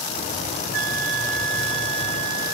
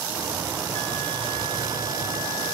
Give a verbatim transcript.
(no speech)